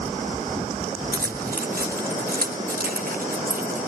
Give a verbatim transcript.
(no speech)